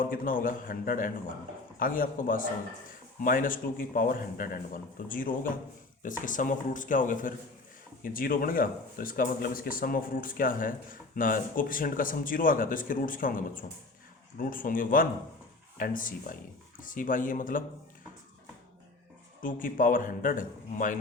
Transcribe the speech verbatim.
और कितना होगा हंड्रेड एंड वन। आगे आपको बात समझ, माइनस टू की पावर हंड्रेड एंड वन तो जीरो होगा, तो इसके सम ऑफ रूट्स क्या हो गए, फिर ये जीरो बन गया, तो इसका मतलब इसके सम ऑफ रूट्स क्या है ना, कोफिशिएंट का सम जीरो आ गया, तो इसके रूट्स क्या होंगे बच्चों, रूट्स होंगे one and C by A. C by ए मतलब टू की पावर हंड्रेड माइनस